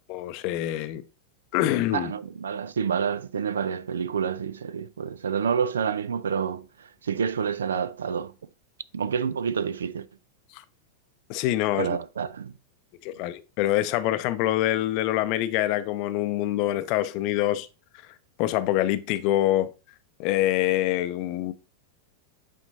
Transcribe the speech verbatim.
O se... Ah, no, Ballard, sí, Ballard tiene varias películas y series, puede ser. No lo sé ahora mismo, pero sí que suele ser adaptado. Aunque es un poquito difícil Sí, no, es para adaptar. mucho Harry. Pero esa, por ejemplo, del, del All América era como en un mundo en Estados Unidos posapocalíptico, eh,